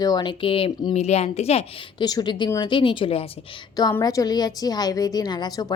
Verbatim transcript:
তো অনেকে মিলে আনতে যায়, তো ছুটির দিনগুলোতেই নিয়ে চলে আসে। তো আমরা চলে যাচ্ছি হাইওয়ে দিয়ে নালাসোপারা।